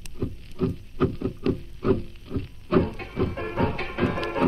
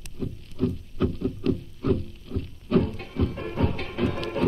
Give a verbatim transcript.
(no speech)